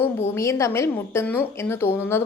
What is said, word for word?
ഭൂമിയും തമ്മിൽ മുട്ടുന്നു എന്ന് തോന്നുന്നത്